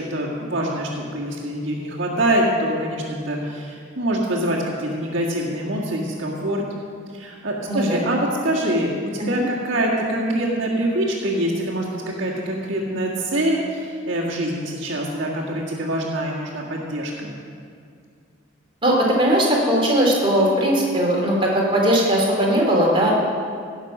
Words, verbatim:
это важная штука. Если ее не хватает, то, конечно, это может вызывать какие-то негативные эмоции, дискомфорт. А, слушай, Мгм. а вот скажи, у тебя Мгм. какая-то конкретная привычка есть или, может быть, какая-то конкретная цель, э, в жизни сейчас, да, которая тебе важна и нужна поддержка? Ну, ты понимаешь, так получилось, что, в принципе, ну, так как поддержки особо не было, да,